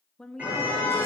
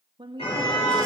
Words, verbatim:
When we